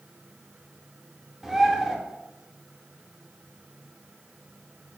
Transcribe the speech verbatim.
(no speech)